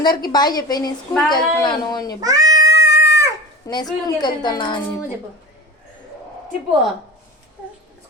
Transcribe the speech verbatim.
అందరికి బాయ్ చెప్పి నేను స్కూల్కి వెళ్తున్నాను అని చెప్పు. నేను స్కూల్కి వెళ్తున్నా అని చెప్పు. చెప్పు